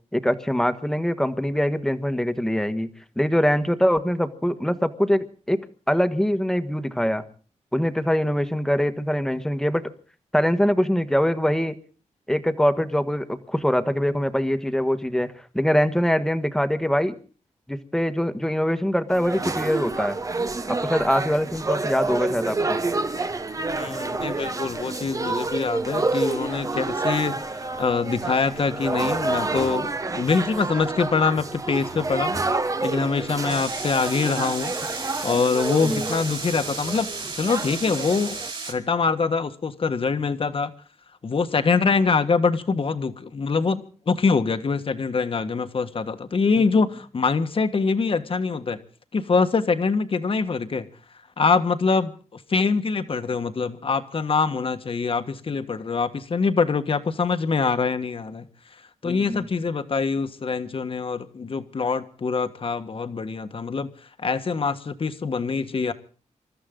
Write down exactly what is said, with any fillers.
एक अच्छे मार्क्स मिलेंगे, कंपनी भी आएगी, प्लेसमेंट लेके चली जाएगी। लेकिन जो रैंचो था उसने सब कुछ, मतलब सब कुछ एक एक अलग ही उसने एक व्यू दिखाया। उसने इतने सारे इनोवेशन करे, इतने सारे इन्वेंशन किए, बट साइलेंसर ने कुछ नहीं किया। वो एक वही एक कॉर्पोरेट जॉब खुश हो रहा था कि देखो मेरे पास ये चीज़ है वो चीज़ है। लेकिन रैंचो ने एट द एंड दिखा दिया कि भाई जिस पे जो जो इनोवेशन करता है वही सुपीरियर होता है। आपको शायद आखिरी वाले सीन थोड़ा सा याद होगा शायद आपको। नहीं बिल्कुल, वो चीज़ मुझे भी याद है कि उन्होंने कैसे अ, दिखाया था कि नहीं। मैं तो बिल्कुल मैं समझ के पढ़ा, मैं अपने पेज पे पढ़ा, लेकिन हमेशा मैं आपसे आगे ही रहा हूँ। और वो कितना दुखी रहता था, मतलब चलो ठीक है वो रट्टा मारता था, उसको उसका रिजल्ट मिलता था, वो सेकंड रैंक आ गया, बट उसको बहुत दुख, मतलब वो दुखी हो गया कि भाई सेकंड रैंक आ गया, मैं फर्स्ट आता था। तो ये जो माइंडसेट है ये भी अच्छा नहीं होता है कि फर्स्ट से सेकंड में कितना ही फर्क है। आप मतलब फेम के लिए पढ़ रहे हो, मतलब आपका नाम होना चाहिए, आप इसके लिए पढ़ रहे हो, आप इसलिए नहीं पढ़ रहे हो कि आपको समझ में आ रहा है या नहीं आ रहा है। तो ये सब हम्म। चीजें बताई उस रेंचो ने, और जो प्लॉट पूरा था बहुत बढ़िया था। मतलब ऐसे मास्टरपीस तो बनने ही चाहिए।